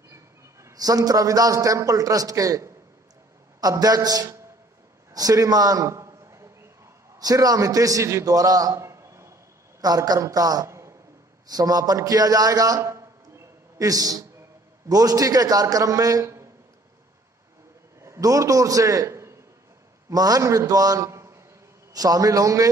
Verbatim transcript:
संत Ravidas temple trust के अध्यक्ष श्रीमान श्री राम हितैषी जी द्वारा कार्यक्रम का समापन किया जाएगा। इस गोष्ठी के कार्यक्रम में दूर दूर से महान विद्वान शामिल होंगे।